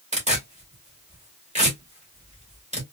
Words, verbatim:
(no speech)